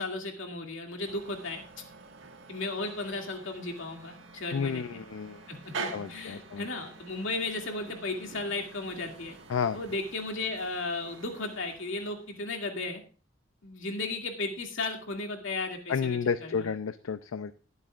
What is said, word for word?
सालों से कम हो रही है और मुझे दुःख होता है कि मैं और पंद्रह साल कम जी पाऊँगा शहर में रह के। हुँ, समझ गया, है समझ ना? तो मुंबई में जैसे बोलते हैं पैंतीस साल लाइफ कम हो जाती है। हाँ, तो देख के मुझे अ, दुःख होता है कि ये लोग कितने गधे हैं। ज़िंदगी के पैंतीस साल खोने को तैयार है पैसे के चक्कर अंडरस्टूड, में। अंडरस्टूड समझ